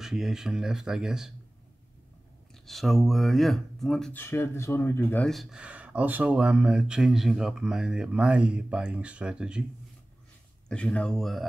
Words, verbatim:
negotiation left, I guess. So uh, yeah, wanted to share this one with you guys. Also, I'm uh, changing up my my buying strategy. As you know, uh,